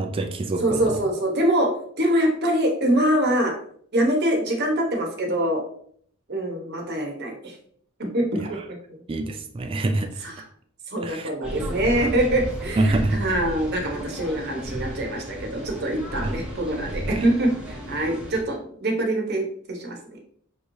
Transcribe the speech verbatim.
本当に貴族。そうそうそうそう。でも、でもやっぱり馬は、やめて時間経ってますけど、うん、またやりたい。いや、いいですね。そんなこんなですね。はあ、なんかまた趣味の話になっちゃいましたけど、ちょっと一旦ね、ここらで。はい、ちょっとレコーディング停止しますね。